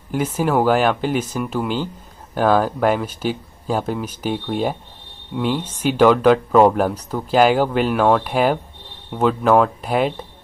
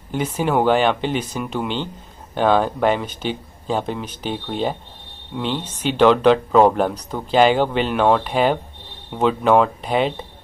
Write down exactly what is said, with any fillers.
listen होगा यहाँ पे listen to me, by mistake यहाँ पे मिस्टेक हुई है, मी सी डॉट डॉट प्रॉब्लम्स, तो क्या आएगा will not have, would not had,